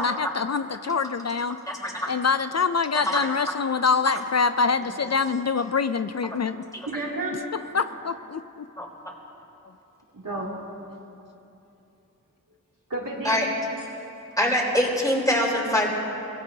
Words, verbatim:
I have to hunt the charger down, and by the time I got done wrestling with all that crap, I had to sit down and do a breathing treatment. Go. Good. All right, I'm at eighteen thousand five hundred.